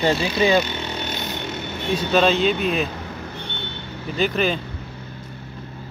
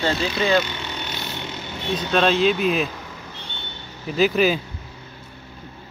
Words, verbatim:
देख रहे हैं आप। इसी तरह ये भी है, ये देख रहे हैं।